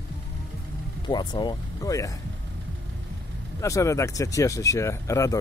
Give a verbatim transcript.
płacą goje. Nasza redakcja cieszy się radością.